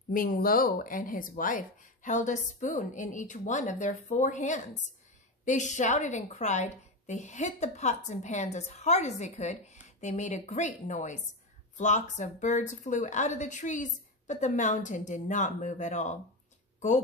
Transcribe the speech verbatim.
Ming Lo and his wife held a spoon in each one of their four hands. They shouted and cried. They hit the pots and pans as hard as they could. They made a great noise. Flocks of birds flew out of the trees, but the mountain did not move at all.